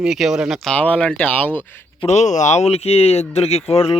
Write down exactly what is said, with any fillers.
మీకు ఎవరైనా కావాలంటే ఆవు ఇప్పుడు ఆవులకి ఎద్దులకి కోళ్ళు